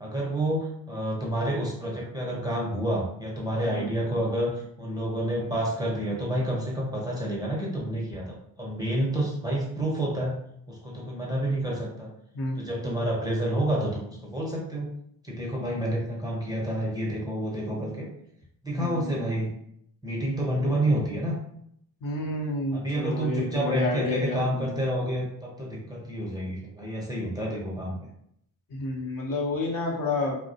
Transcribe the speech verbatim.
अगर वो अ, तुम्हारे उस प्रोजेक्ट पे अगर काम हुआ या तुम्हारे हाँ। आइडिया को अगर उन लोगों ने पास कर दिया, तो भाई कम से कम पता चलेगा ना कि तुमने किया था। और मेन तो भाई प्रूफ होता है, उसको तो कोई मना भी नहीं कर सकता। तो हम्म। जब तुम्हारा अप्रेजल होगा तो तुम उसको बोल सकते हो कि देखो भाई मैंने इतना काम किया था, ये देखो वो देखो करके दिखाओ उसे हम्म। भाई। मीटिंग तो वन टू वन ही होती है ना। हम्म, अभी अगर चलो तुम ये तो चुपचाप बैठ बढ़िया के आइडिया अकेले दिया काम तुमने। करते रहोगे तब तो दिक्कत ही हो जाएगी फिर भाई, ऐसा ही होता है देखो काम पे। हम्म, मतलब वही ना थोड़ा